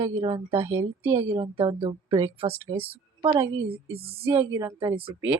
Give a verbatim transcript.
ಆಗಿರುವಂಥ ಹೆಲ್ತಿ ಆಗಿರುವಂಥ ಒಂದು ಬ್ರೇಕ್ಫಾಸ್ಟ್‌ಗೆ ಸೂಪರ್ ಆಗಿ ಈಸಿಯಾಗಿರುವಂಥ ರೆಸಿಪಿ.